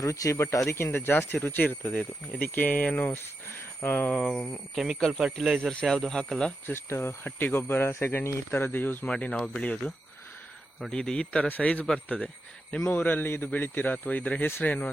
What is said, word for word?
ರುಚಿ, ಬಟ್ ಅದಕ್ಕಿಂತ ಜಾಸ್ತಿ ರುಚಿ ಇರ್ತದೆ ಇದು. ಇದಕ್ಕೆ ಏನು ಕೆಮಿಕಲ್ ಫರ್ಟಿಲೈಸರ್ಸ್ ಯಾವುದು ಹಾಕಲ್ಲ, ಜಸ್ಟ್ ಹಟ್ಟಿ ಗೊಬ್ಬರ, ಸೆಗಣಿ ಈ ಥರದ್ದು ಯೂಸ್ ಮಾಡಿ ನಾವು ಬೆಳೆಯೋದು. ನೋಡಿ ಇದು ಈ ಥರ ಸೈಜ್ ಬರ್ತದೆ. ನಿಮ್ಮ ಊರಲ್ಲಿ ಇದು ಬೆಳಿತೀರಾ ಅಥವಾ ಇದರ ಹೆಸರೇನು?